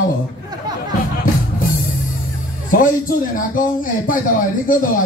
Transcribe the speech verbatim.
所以主任阿讲，哎，拜托来，你搁倒来。